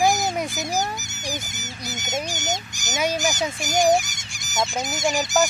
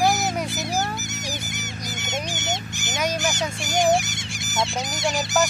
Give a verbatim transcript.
Nadie me enseñó, es increíble, que nadie me haya enseñado, aprendí con el paso.